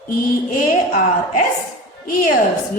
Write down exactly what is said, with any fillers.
E A R S, ears.